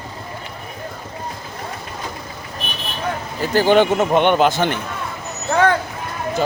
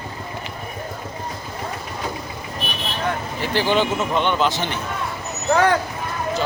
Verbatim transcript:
এতে করে কোনো বলার ভাষা নেই।